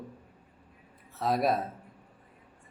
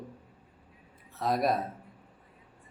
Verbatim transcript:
ಆಗ